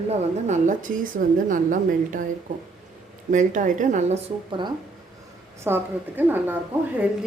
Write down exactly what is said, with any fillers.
உள்ளே வந்து நல்லா சீஸ் வந்து நல்லா மெல்ட் ஆகிருக்கும். மெல்ட் ஆகிட்டு நல்லா சூப்பராக சாப்பிட்றதுக்கு நல்லாயிருக்கும். ஹெல்தி